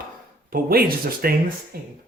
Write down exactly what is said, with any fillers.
but wages are staying the same.